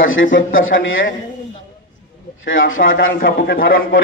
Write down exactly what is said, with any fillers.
সেই প্রত্যাশা নিয়ে সেই আশা আকাঙ্ক্ষা বুকে ধারণ করে